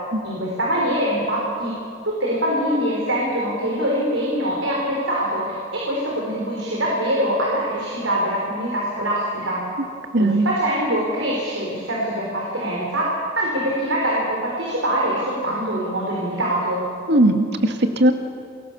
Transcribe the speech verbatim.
In questa maniera, infatti, tutte le famiglie sentono che il loro impegno è apprezzato e questo contribuisce davvero alla crescita della comunità scolastica. Così Mh. facendo cresce il senso di appartenenza anche per chi magari può partecipare soltanto in modo limitato. Mh, effettiva